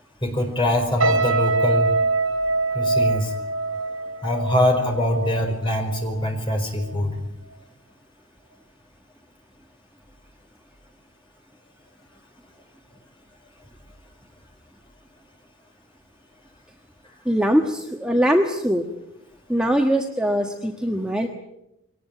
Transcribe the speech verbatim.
We could try some of the local cuisines. I've heard about their lamb soup and fresh seafood. Lamb, s- uh, lamb soup. Now you're uh, speaking my.